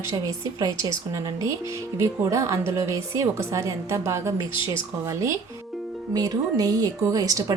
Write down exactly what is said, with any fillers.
ద్రాక్ష వేసి ఫ్రై చేసుకున్నానండి. ఇవి కూడా అందులో వేసి ఒకసారి అంతా బాగా మిక్స్ చేసుకోవాలి. మీరు నెయ్యి ఎక్కువగా ఇష్టపడే